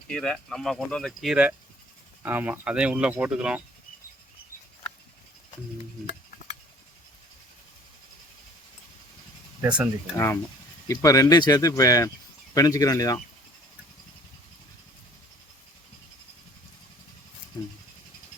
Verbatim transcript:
கீரை நம்ம கொண்டு வந்த கீரை. ஆமாம், அதையும் உள்ளே போட்டுக்கிறோம். ஆமாம், இப்போ ரெண்டையும் சேர்த்து இப்போ பிணைச்சிக்கிற வேண்டியதான்.